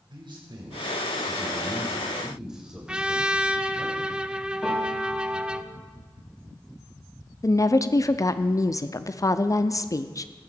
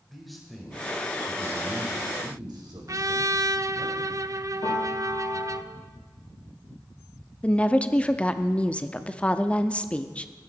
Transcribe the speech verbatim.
These things are the main ingredients of this country, right? The never to be forgotten music of the Fatherland speech